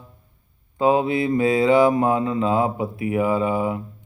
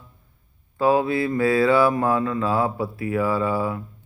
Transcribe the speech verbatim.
ਤੋ ਵੀ ਮੇਰਾ ਮਨ ਨਾ ਪਤਿਆਰਾ।